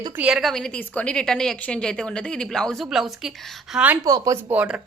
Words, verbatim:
క్లియర్గా విని తీసుకొని రిటర్న్ ఎక్స్చేంజ్ అయితే ఉండదు. ఇది బ్లౌజ్ బ్లౌజ్కి హ్యాండ్ పర్పస్ బార్డర్